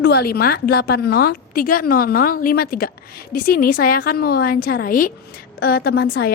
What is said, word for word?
dua lima delapan nol tiga nol nol lima tiga. Di sini saya akan mewawancarai uh, teman saya